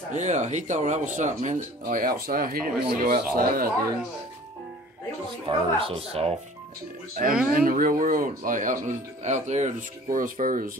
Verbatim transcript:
Yeah, he thought that was something in, like outside. He didn't want to go outside, dude. His fur is so soft. And in the real world, like out in, out there, the squirrel's fur is